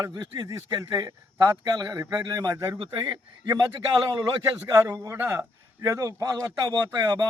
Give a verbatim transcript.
దృష్టికి తీసుకెళ్తే తాత్కాలిక రిపేర్లు ఏమైనా జరుగుతాయి. ఈ మధ్యకాలంలో లోకేష్ గారు కూడా ఏదో వస్తా పోతాయి